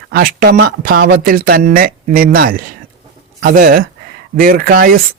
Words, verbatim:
അഷ്ടമ ഭാവത്തിൽ തന്നെ നിന്നാൽ അത് ദീർഘായുസ്